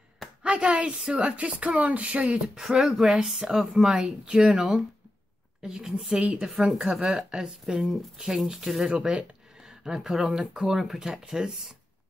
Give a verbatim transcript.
Hi guys, so I've just come on to show you the progress of my journal. As you can see, the front cover has been changed a little bit and I put on the corner protectors